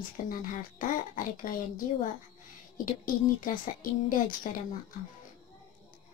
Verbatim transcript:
Miskenan harta, ari kekayaan jiwa. Hidup ini terasa indah jika ada maaf.